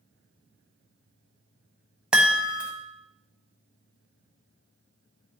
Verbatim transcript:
(no speech)